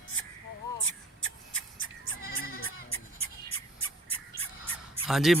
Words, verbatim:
हाँ जी।